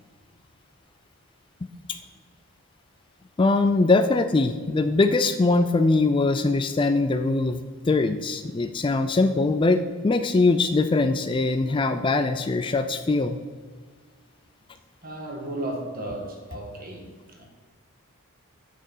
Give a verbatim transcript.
Um, definitely. The biggest one for me was understanding the rule of thirds. It sounds simple, but it makes a huge difference in how balanced your shots feel. Uh, rule of thirds. Okay.